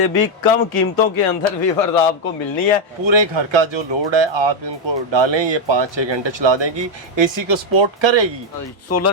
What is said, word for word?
भी कम कीमतों के अंदर व्यूअर्स आपको मिलनी है। पूरे घर का जो लोड है आप इनको डालें, ये पाँच छः घंटे चला देगी, एसी को सपोर्ट करेगी। सोलर